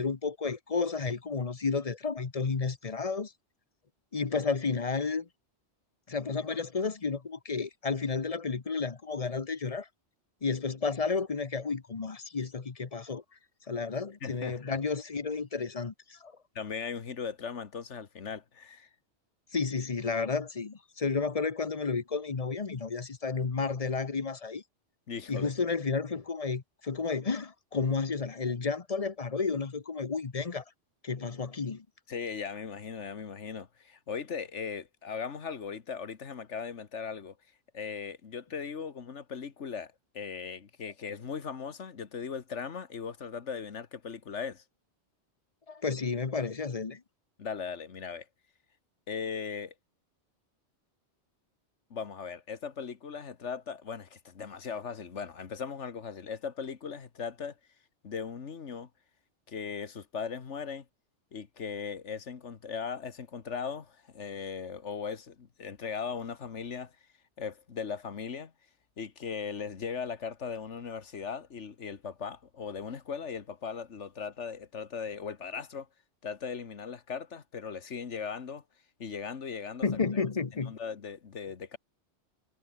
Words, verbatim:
un poco de cosas, hay como unos giros de trama y todos inesperados. Y pues al final, o sea, pasan varias cosas que uno como que al final de la película le dan como ganas de llorar. Y después pasa algo que uno queda, uy, ¿cómo así esto aquí qué pasó? O sea, la verdad, tiene varios giros interesantes. También hay un giro de trama entonces al final. Sí, sí, sí, la verdad, sí. O sea, yo me acuerdo de cuando me lo vi con mi novia, mi novia sí estaba en un mar de lágrimas ahí. Y Híjole. justo en el final fue como de, fue como de, ¡ah! ¿Cómo así? O sea, el llanto le paró y uno fue como de, uy, venga, ¿qué pasó aquí? Sí, ya me imagino, ya me imagino. Oíste, eh, hagamos algo, ahorita, ahorita se me acaba de inventar algo. Eh, yo te digo como una película eh, que, que es muy famosa, yo te digo el trama y vos tratás de adivinar qué película es. Pues sí, me parece hacerle. Dale, dale, mira, ve. Eh, Vamos a ver, esta película se trata, bueno, es que esta es demasiado fácil. Bueno, empezamos con algo fácil. Esta película se trata de un niño que sus padres mueren y que es encontrado, es encontrado eh, o es entregado a una familia eh, de la familia y que les llega la carta de una universidad y, y el papá, o de una escuela y el papá la- lo trata de, trata de, o el padrastro trata de eliminar las cartas, pero le siguen llegando y llegando y llegando hasta que se inunda de, de, de